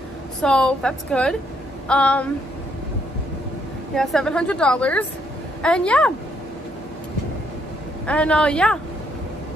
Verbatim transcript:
So that's good. Um, yeah, seven hundred dollars. And yeah. And uh, yeah.